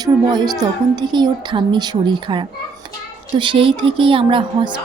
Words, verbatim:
বছর বয়স তখন থেকেই ওর ঠাম্মির শরীর খারাপ। তো সেই থেকেই আমরা হসপিটাল